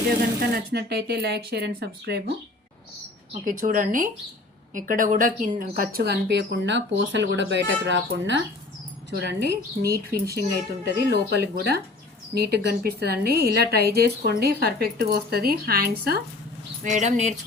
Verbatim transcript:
Video కనుక నచ్చినట్టయితే like, share and subscribe. Okay, చూడండి ఎక్కడ కూడా కింద ఖర్చు కనిపించకుండా, పూసలు కూడా బయటకు రాకుండా చూడండి నీట్ ఫినిషింగ్ అయితే ఉంటుంది. లోపలికి కూడా నీట్గా కనిపిస్తుందండి. ఇలా ట్రై చేసుకోండి, పర్ఫెక్ట్గా వస్తుంది. హ్యాండ్స్ వేయడం నేర్చుకో.